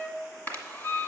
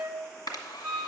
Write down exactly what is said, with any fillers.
(no speech)